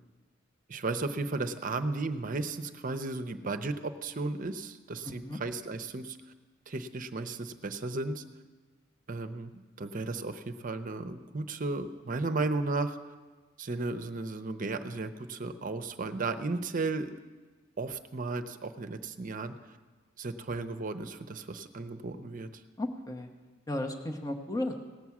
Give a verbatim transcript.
Ich weiß auf jeden Fall, dass A M D meistens quasi so die Budget-Option ist, dass die Mhm. preis-leistungstechnisch meistens besser sind. Ähm, dann wäre das auf jeden Fall eine gute, meiner Meinung nach, sehr 'ne so 'ne so 'ne ger sehr gute Auswahl, da Intel oftmals auch in den letzten Jahren sehr teuer geworden ist für das, was angeboten wird. Okay. Ja, das klingt schon mal cool.